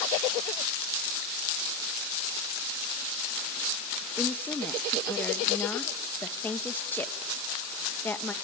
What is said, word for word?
In Sumet he uttered not the faintest tip that my